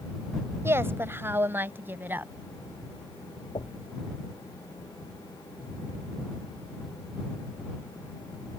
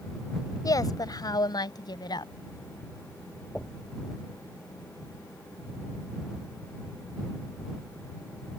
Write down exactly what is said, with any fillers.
Yes, but how am I to give it up?